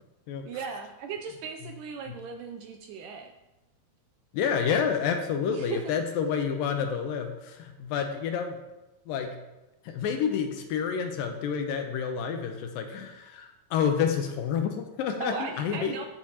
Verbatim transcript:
Yep. Yeah, I could just basically like live in G T A. Yeah, yeah, absolutely. If that's the way you wanted to live. But, you know, like maybe the experience of doing that in real life is just like, oh, this is horrible. Oh, I, I I hate know